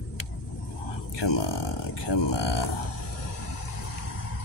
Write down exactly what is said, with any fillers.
Come on, come on.